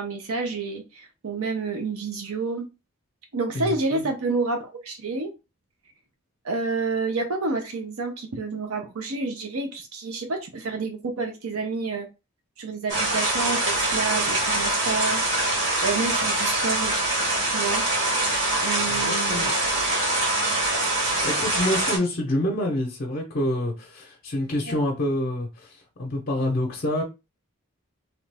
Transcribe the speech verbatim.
un message et ou même une visio. Donc ça, je dirais, ça peut nous rapprocher. Il y a quoi comme autre exemple qui peut nous rapprocher? Je dirais tout ce qui est, je sais pas, tu peux faire des groupes avec tes amis euh, sur des applications, sur Snap, sur Insta, euh, même sur Discord, tu vois. Hum, Écoute, moi aussi, je suis du même avis. C'est vrai que c'est une question un peu, un peu paradoxale.